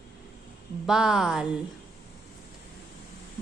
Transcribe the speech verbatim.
बाल